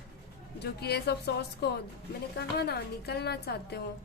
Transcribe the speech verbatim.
जो कि ये सब सॉस को मैंने कहा ना निकलना चाहते हो